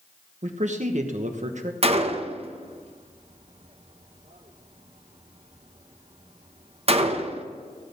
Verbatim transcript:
We proceeded to look for a trick.